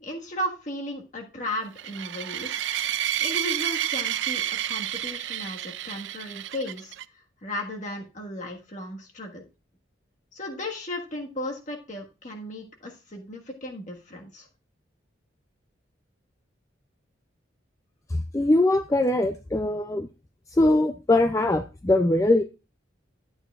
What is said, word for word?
Instead of feeling uh, trapped in a race, individuals can see a competition as a temporary phase rather than a lifelong struggle. So, this shift in perspective can make a significant difference. You are correct. Uh, so perhaps the real